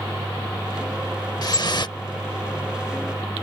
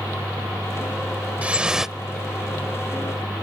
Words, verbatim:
(no speech)